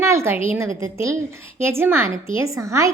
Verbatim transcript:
ാൽ കഴിയുന്ന വിധത്തിൽ യജമാനത്തിയെ സഹായിക്കും.